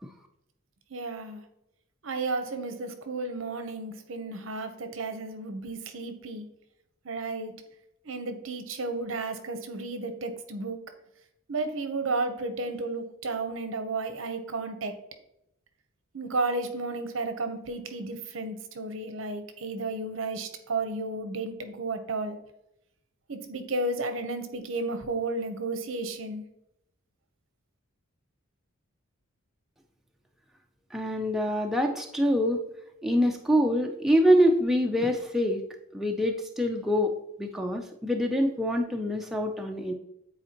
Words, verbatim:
Yeah, I also miss the school mornings when half the classes would be sleepy, right? And the teacher would ask us to read the textbook, but we would all pretend to look down and avoid eye contact. In college mornings were a completely different story, like either you rushed or you didn't go at all. It's because attendance became a whole negotiation. And uh, that's true. In a school, even if we were sick, we did still go because we didn't want to miss out on it.